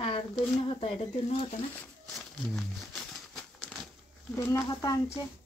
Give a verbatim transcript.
আর ধন্য হতা, এটা ধন্য হতা না, ধন্য হতা আনছে।